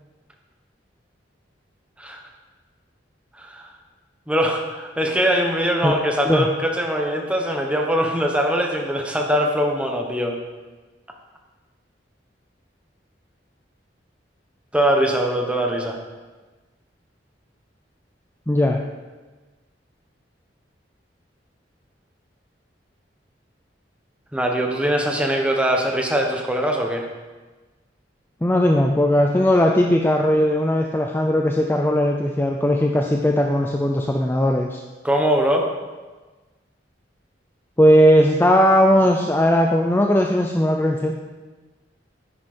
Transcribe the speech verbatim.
Bro, es que hay un vídeo como que saltó de un coche en movimiento, se metió por unos árboles y empezó a saltar flow mono, tío. Toda la risa, bro, toda la risa. Ya. Nah, tío, ¿tú tienes así anécdotas de risa de tus colegas o qué? No tengo pocas. Tengo la típica rollo de una vez Alejandro que se cargó la electricidad del colegio y casi peta con no sé cuántos ordenadores. ¿Cómo, bro? Pues estábamos, ahora, no me acuerdo si era un simulacro en C.